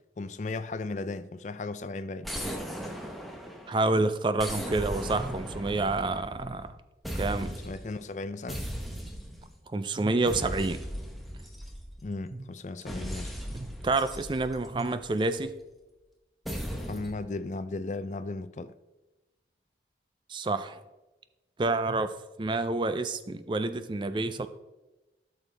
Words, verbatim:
خمسمية وحاجة ميلادية، خمسمية حاجة وسبعين باين. حاول اختار رقم كده، هو صح خمسمية كام؟ خمسمية اتنين وسبعين مثلا. خمسمية وسبعين. امم خمسمية وسبعين. تعرف اسم النبي محمد ثلاثي؟ محمد بن عبد الله بن عبد المطلب. صح. تعرف ما هو اسم والدة النبي صلى